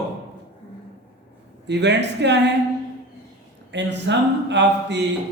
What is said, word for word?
Events क्या हैं? इन सम of the